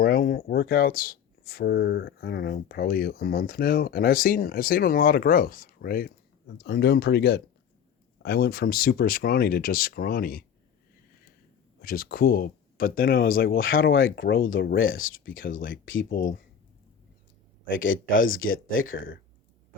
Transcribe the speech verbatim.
workouts for, I don't know, probably a month now, and I've seen I've seen a lot of growth, right? I'm doing pretty good. I went from super scrawny to just scrawny, which is cool. But then I was like, well, how do I grow the wrist? Because like people, like it does get thicker,